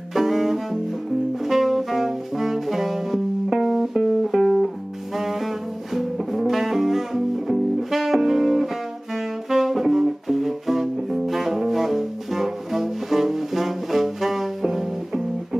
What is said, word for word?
(no speech)